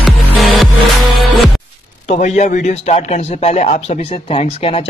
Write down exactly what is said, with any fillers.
तो भैया video start करने से पहले आप सभी से थैंक्स कहना